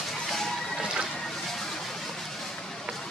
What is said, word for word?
(no speech)